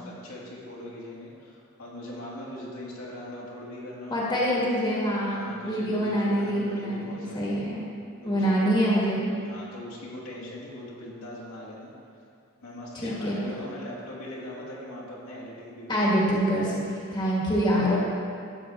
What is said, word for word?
अच्छी अच्छी फोटो खींचेंगे और मुझे मालूम है मुझे तो इंस्टाग्राम पे अपलोड भी करना पता होगा। ही है तुझे, हाँ हाँ, मुझे वीडियो वीडियो बनानी बनाना रील वीडियो बनानी, बहुत सही ज़्यादा है। है तो उसकी बनानी कोई है मुझे। हाँ, तो उसकी कोई टेंशन नहीं, वो तो बिंदास बना लेना। मैं मस्त ठीक कैमरा है, लेके आऊँगा, मैं लैपटॉप भी लेके आऊँगा ताकि वहाँ पे अपने एडिटिंग भी कर सकूँ। एडिटिंग कर सके, थैंक यू यार।